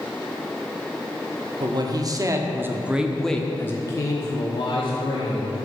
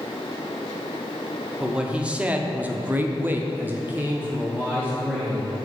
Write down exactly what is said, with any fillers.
But what he said was of great weight, as it came from a wise brain.